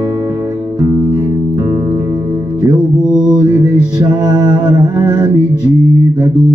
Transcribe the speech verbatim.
Eu vou lhe deixar a medida do